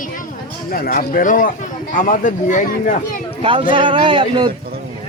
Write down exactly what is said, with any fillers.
না না বেরো আমাদের বিয়ে না কাল ছাড়া আপনার